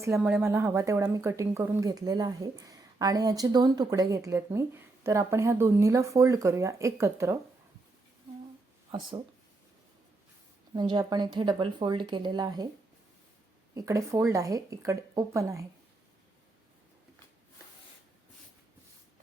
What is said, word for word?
असल्यामुळे मला हवा तेवढा मी कटिंग करून घेतलेला आहे आणि याचे दोन तुकडे घेतलेत मी। तर आपण ह्या दोन्हीला फोल्ड करूया एकत्र असं, म्हणजे आपण इथे डबल फोल्ड केलेला आहे, इकडे फोल्ड आहे, इकडे ओपन आहे।